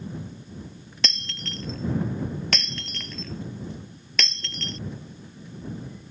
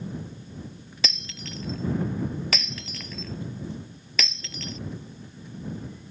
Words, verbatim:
(no speech)